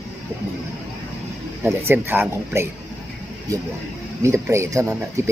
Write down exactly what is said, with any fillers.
พวกมึงนั่นแหละเส้นทางของเปรตเยี่ยมหลวงมีแต่เปรตเท่านั้นนะที่